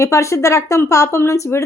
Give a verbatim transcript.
మీ పరిశుద్ధ రక్తం పాపం నుంచి విడుదల